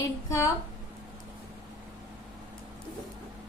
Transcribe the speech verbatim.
income,